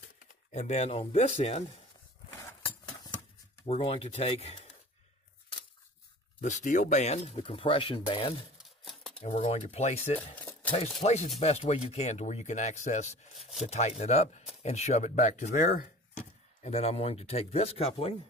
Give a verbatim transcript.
And then on this end, we're going to take the steel band, the compression band, and we're going to place it, place, place it the best way you can to where you can access to tighten it up and shove it back to there. And then I'm going to take this coupling